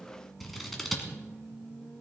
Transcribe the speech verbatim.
(no speech)